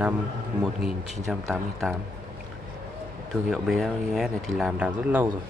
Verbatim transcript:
Năm một nghìn chín trăm tám mươi tám, thương hiệu bê em vê ét này thì làm đã rất lâu rồi.